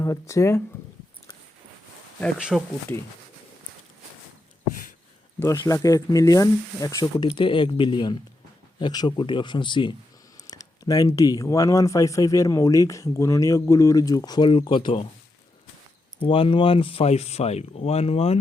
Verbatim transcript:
হচ্ছে একশো কোটি, দশ লাখে এক মিলিয়ন, একশো কোটিতে এক বিলিয়ন, একশো কোটি, option C. Ninety one one five ফাইভের মৌলিক গুণনীয়কগুলোর যোগফল কত? One one five five one one